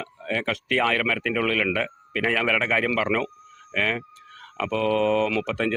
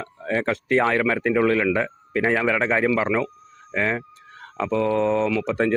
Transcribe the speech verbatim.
കഷ്ടി ആയിരം മരത്തിൻ്റെ ഉള്ളിലുണ്ട്. പിന്നെ ഞാൻ വിലയുടെ കാര്യം പറഞ്ഞു. അപ്പോൾ മുപ്പത്തഞ്ച്